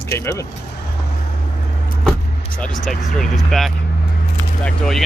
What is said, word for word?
Keep moving. So I'll just take you through to this back back door. You're